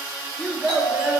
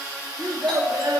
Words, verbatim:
You go, girl.